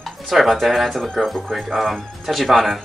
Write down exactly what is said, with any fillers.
Sorry about that, I had to look her up real quick. Um, Tachibana.